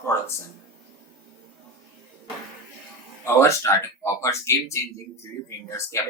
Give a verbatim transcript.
production. Our startup offers game-changing three D printers capable